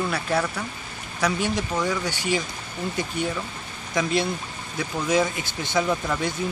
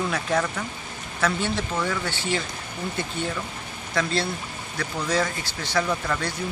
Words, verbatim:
una carta, también de poder decir un te quiero, también de poder expresarlo a través de un